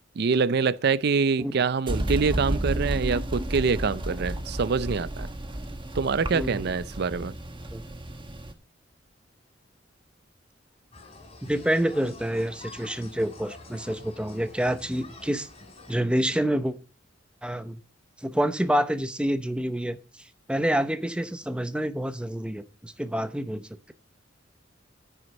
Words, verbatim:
ये लगने लगता है कि क्या हम उनके लिए काम कर रहे हैं या खुद के लिए काम कर रहे हैं, समझ नहीं आता है। तुम्हारा क्या कहना है इस बारे में? डिपेंड करता है यार सिचुएशन के ऊपर, मैं सच बताऊं या क्या चीज किस रिलेशन में वो, आ, वो कौन सी बात है जिससे ये जुड़ी हुई है, पहले आगे पीछे से समझना भी बहुत जरूरी है, उसके बाद ही बोल सकते